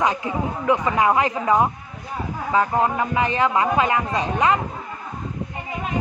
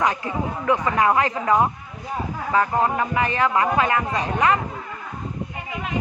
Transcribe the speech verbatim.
Giải cứu được phần nào hay phần đó. Bà con năm nay bán khoai lang rẻ lắm.